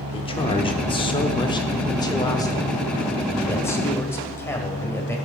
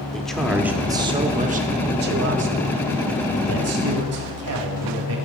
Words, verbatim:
We charge so much to us. Let's see what's